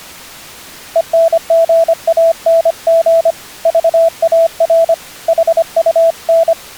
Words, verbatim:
(no speech)